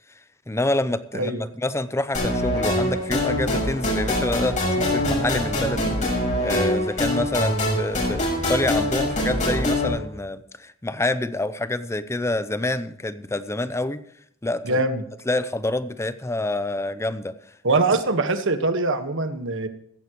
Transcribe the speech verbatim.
انما لما ت... لما ت- ايوه. مثلا تروح عشان شغل وعندك في يوم اجازه تنزل يا باشا بقى تشوف المعالم البلد. آه، اذا كان مثلا في في في ايطاليا عندهم حاجات زي مثلا آه، معابد او حاجات زي كده زمان كانت بتاعت زمان قوي. لا ت- جامد. هتلاقي الحضارات بتاعتها جامده. وانا اصلا بحس ايطاليا عموما